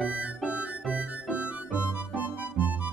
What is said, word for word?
(no speech)